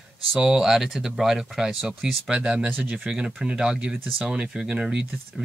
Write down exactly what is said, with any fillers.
soul added to the bride of Christ. So please spread that message. If you're going to print it out, give it to someone. If you're going to read the